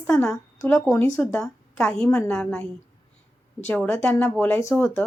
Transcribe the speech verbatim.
असताना तुला कोणीसुद्धा काही म्हणणार नाही. जेवढं त्यांना बोलायचं होतं